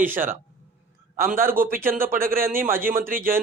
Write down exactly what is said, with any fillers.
इशारा. आमदार गोपीचंद पडळकर यांनी माजी मंत्री जयंत